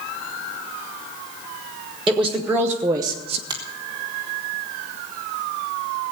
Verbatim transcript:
It was the girl's voice.